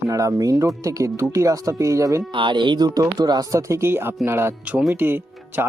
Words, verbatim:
আপনারা main road থেকে দুটি রাস্তা পেয়ে যাবেন, আর এই দুটো রাস্তা থেকেই আপনারা জমিতে